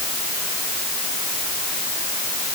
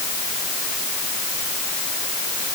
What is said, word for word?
(no speech)